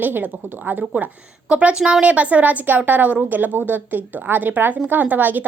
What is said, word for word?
ಹೇಳಬಹುದು. ಆದರೂ ಕೂಡ ಕೊಪ್ಪಳ ಚುನಾವಣೆ ಬಸವರಾಜ ಕ್ಯಾವಟಾರ್ ಅವರು ಗೆಲ್ಲಬಹುದಾಗಿತ್ತು. ಆದರೆ ಪ್ರಾಥಮಿಕ ಹಂತವಾಗಿ